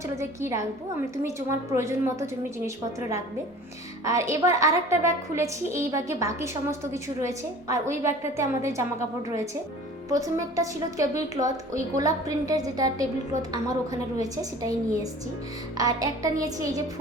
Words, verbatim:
ছিল যে কী রাখবো আমি, তুমি তোমার প্রয়োজন মতো তুমি জিনিসপত্র রাখবে। আর এবার আর একটা ব্যাগ খুলেছি, এই ব্যাগে বাকি সমস্ত কিছু রয়েছে, আর ওই ব্যাগটাতে আমাদের জামা কাপড় রয়েছে। প্রথমে একটা ছিল টেবিল ক্লথ, ওই গোলাপ প্রিন্টের যেটা টেবিল ক্লথ আমার ওখানে রয়েছে সেটাই নিয়ে এসেছি। আর একটা নিয়েছি এই যে